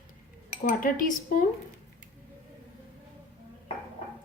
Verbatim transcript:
quarter teaspoon,